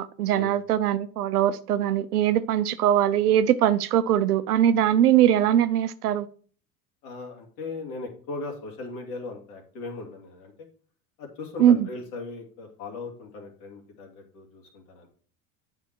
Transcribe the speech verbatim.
జనాలతో గాని, ఫాలోవర్స్‌తో గాని ఏది పంచుకోవాలి, ఏది పంచుకోకూడదు అనే దాన్ని మీరెలా నిర్ణయిస్తారు? ఆ! అంటే నేనెక్కువగా సోషల్ మీడియాలో అంత యాక్టివ్ ఏమి ఉండను నేను. అంటే అది చూస్తుంటాను హ్మ్. రీల్స్ అవి ఫాలో అవుతుంటాను ట్రెండ్‌కి తగ్గట్టు చూస్తుంటానని.